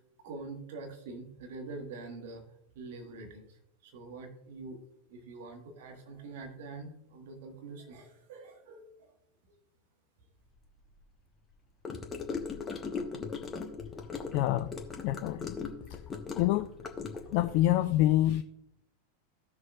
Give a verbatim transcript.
contrasting rather than the leveraging. So, what you if you want to add something at the end of the conclusion? Yeah, definitely. You know, the fear of being